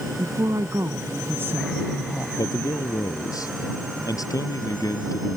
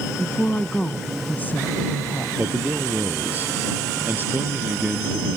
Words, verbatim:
Before I go, let's say what the deal was, and tell me again to be